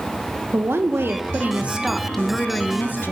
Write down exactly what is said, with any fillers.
But one way of putting a stop to murdering Mister